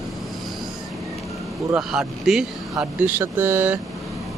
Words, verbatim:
পুরো হাড্ডি হাড্ডির সাথে